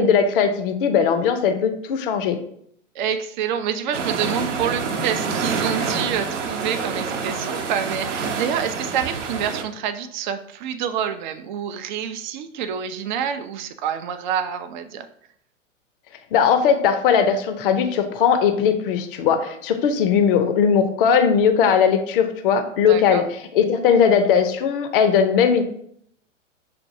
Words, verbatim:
De la créativité, bah, l'ambiance, elle peut tout changer. Excellent, mais tu vois, je me demande pour le coup, qu'est-ce qu'ils ont dû, heu, trouver comme expression, quoi, mais d'ailleurs, est-ce que ça arrive qu'une version traduite soit plus drôle même ou réussie que l'original ou c'est quand même rare, on va dire? Bah, en fait, parfois la version traduite surprend et plaît plus, tu vois. Surtout si l'humour l'humour colle mieux qu'à la lecture, tu vois, locale. D'accord. Et certaines adaptations, elles donnent même une